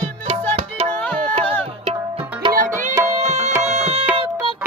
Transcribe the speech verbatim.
(no speech)